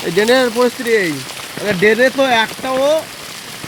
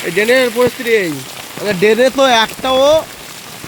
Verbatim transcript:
এই ড্রেনের পরিস্থিতি এই, মানে ড্রেনে তো একটাও